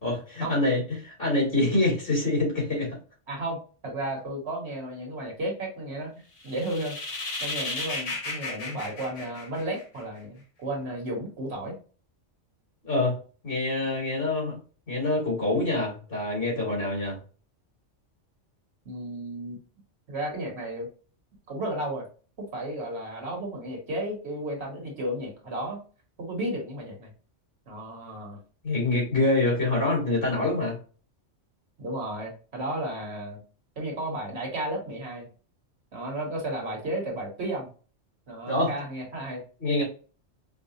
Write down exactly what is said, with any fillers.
Ồ, anh này anh này chỉ nghe sushi kìa. À không, thật ra tôi có nghe những cái bài nhạc jazz khác, nghe nó dễ thương hơn. Tôi nghe những bài như là những bài của anh uh, Mách hoặc là của anh uh, Dũng Củ Tỏi. Ờ, nghe nghe nó nghe nó cũ cũ nha, là nghe từ hồi nào nha? Uhm, ra cái nhạc này cũng rất là lâu rồi. Phúc phải gọi là đó, Phúc mà nghe nhạc chế, tôi quan tâm đến thị trường nhạc hồi đó, Phúc mới biết được những bài nhạc này. Đó. Nghe, nghe ghê rồi, cái hồi đó người ta nổi lắm mà. Đúng rồi, hồi đó là giống như có bài Đại ca lớp mười hai. Đó, nó, nó sẽ là bài chế từ bài Tứ Âm. Đó, đó. Nghe khá hay. Nghe nghe.